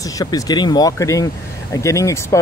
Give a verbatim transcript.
Sponsorship is getting marketing and getting exposed